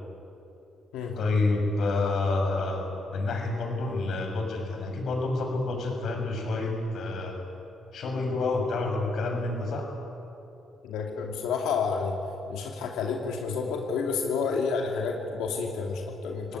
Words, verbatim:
مم. طيب آه، من ناحيه برضو البادجت، يعني اكيد برضو مظبط بادجت فاهم لشويه شوبينج بقى وبتاع والكلام من ده، صح؟ لكن بصراحة يعني مش هضحك عليك، مش مظبط قوي، بس اللي هو ايه يعني حاجات بسيطة مش اكتر من كده.